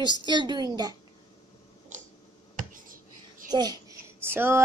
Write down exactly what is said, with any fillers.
You're still doing that. Okay, so